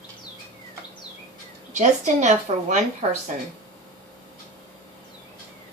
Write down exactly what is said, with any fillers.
Just enough for one person.